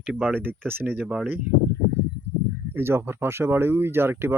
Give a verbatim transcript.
একটি বাড়ি দেখতেছেন, এই যে বাড়ি, এই যে অপর পাশে বাড়ি, ওই যে আরেকটি বাড়ি।